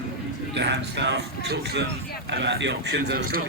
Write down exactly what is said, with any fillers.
to have staff talk to them about the options. I was talking